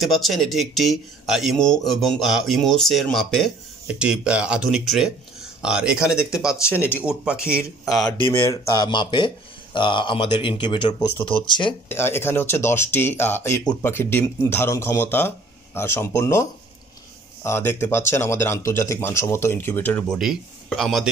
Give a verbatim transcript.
দেখতে পাচ্ছেন এটি একটি ইমো এবং ইমোসের মাপে একটি আধুনিক ট্রে। আর এখানে দেখতে পাচ্ছেন এটি উট পাখির ডিমের মাপে আমাদের ইনকিউবেটর প্রস্তুত হচ্ছে। এখানে হচ্ছে দশটি উট পাখির ডিম ধারণ ক্ষমতা সম্পন্ন। দেখতে পাচ্ছেন আমাদের আন্তর্জাতিক মানসম্মত ইনকিউবেটরের বডি। আমাদের